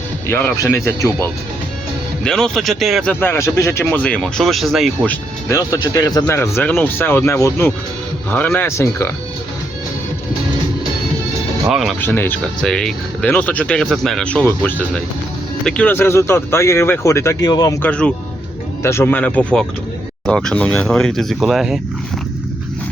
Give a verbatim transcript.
Яра пшениця Тюбал. дев'яносто чотири центнера, ще більше, ніж озима. Що ви ще з неї хочете? дев'яносто чотири центнера, зерно все одне в одну. Гарнесенька. Гарна пшеничка цей рік. дев'яносто чотири центнера, що ви хочете з неї? Такі у нас результати, так як виходить, так і я вам кажу. Те, що в мене по факту. Так, шановні аграрії, колеги.